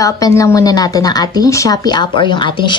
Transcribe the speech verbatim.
Open lang muna natin ang ating Shopee app or yung ating